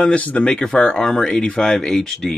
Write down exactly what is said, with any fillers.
And this is the Makerfire Armor eighty-five H D.